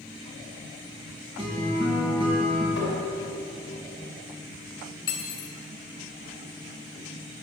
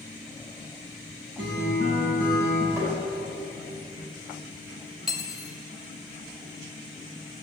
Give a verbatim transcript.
(no speech)